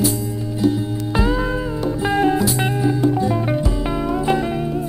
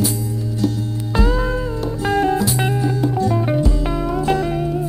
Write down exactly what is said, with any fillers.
(no speech)